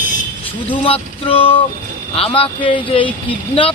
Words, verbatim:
শুধুমাত্র আমাকে যে এই কিডন্যাপ